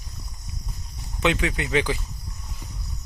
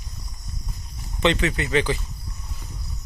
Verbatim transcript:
Põe, põe, põe, põe, põe.